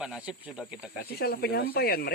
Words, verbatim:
Panasip sudah kita kasih. Salah penyampaian mereka.